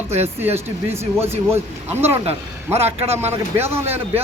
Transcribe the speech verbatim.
SC ST BC OC OC అందరూ ఉంటారు. మరి అక్కడ మనకు భేదం లేని